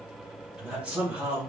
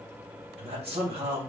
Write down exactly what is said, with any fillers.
And that somehow